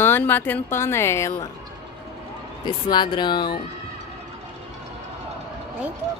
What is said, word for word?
Batendo panela. Esse ladrão.